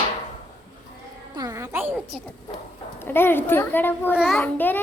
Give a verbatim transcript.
അവിടെ എടുത്തേക്കടെ പോലെ വണ്ടി